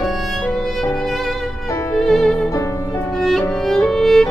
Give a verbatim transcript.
(no speech)